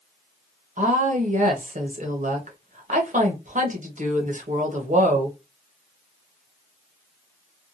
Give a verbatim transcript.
Ah, yes, says Ill Luck. I find plenty to do in this world of woe.